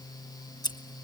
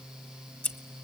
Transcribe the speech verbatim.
(no speech)